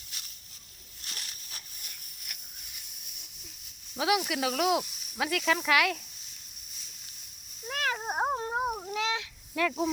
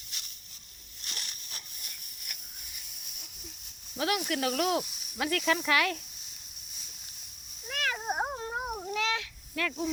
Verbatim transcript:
ไม่ต้องขึ้นดอกลูกมันสิคันไข่แม่อุ้มลูกนะแม่อุ้ม